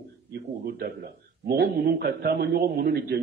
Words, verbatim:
i k'olu dabila mɔgɔ minnu ka taama ɲɔgɔn minnu ni jɛ